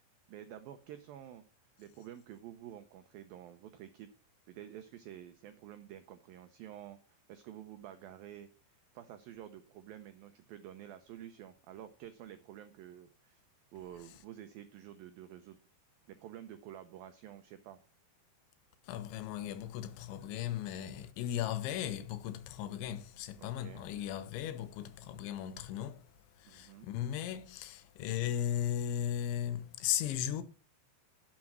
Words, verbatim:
Mais d'abord, quels sont les problèmes que vous vous rencontrez dans votre équipe? Peut-être, est-ce que c'est c'est un problème d'incompréhension? Est-ce que vous vous bagarrez? Face à ce genre de problème, maintenant, tu peux donner la solution. Alors, quels sont les problèmes que euh, vous essayez toujours de, de résoudre? Les problèmes de collaboration, je sais pas. Ah, vraiment, il y a beaucoup de problèmes. euh, Il y avait beaucoup de problèmes. C'est pas Ok. maintenant. Il y avait beaucoup de problèmes entre nous. Mhm. Mais euh, c'est juste